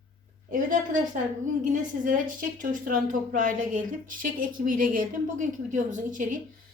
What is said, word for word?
Evet arkadaşlar, bugün yine sizlere çiçek coşturan toprağıyla geldim. Çiçek ekimiyle geldim. Bugünkü videomuzun içeriği